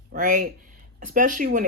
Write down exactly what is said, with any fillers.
right? Especially when